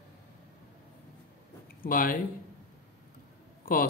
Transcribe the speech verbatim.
by cos